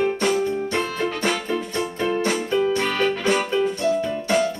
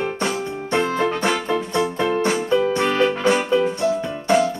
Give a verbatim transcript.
(no speech)